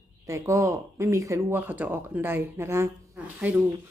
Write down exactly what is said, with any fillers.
แต่ก็ไม่มีใครรู้ว่าเขาจะออกอันใดนะคะให้ดู